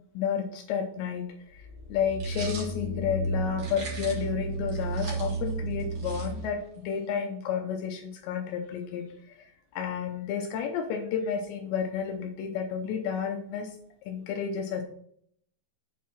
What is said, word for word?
nudged at night. Like sharing a secret, laugh, or cheer during those hours often creates bond that daytime conversations can't replicate. And there's kind of intimacy in vulnerability that only darkness encourages us.